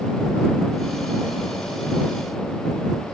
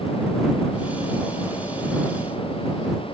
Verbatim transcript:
(no speech)